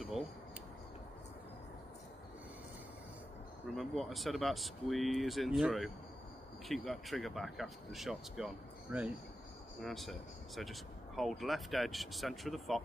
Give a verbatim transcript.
First of all, remember what I said about squeezing yep. through? Keep that trigger back after the shot's gone. Right. That's it. So just hold left edge, centre of the fox.